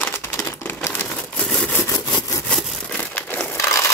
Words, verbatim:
(no speech)